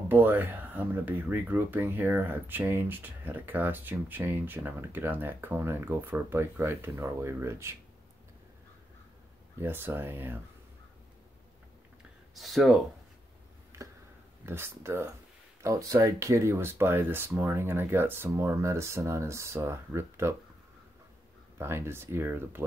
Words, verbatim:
Boy, I'm going to be regrouping here. I've changed, had a costume change, and I'm going to get on that Kona and go for a bike ride to Norway Ridge. Yes, I am. So, this, the outside kitty was by this morning, and I got some more medicine on his uh, ripped up behind his ear, the blood.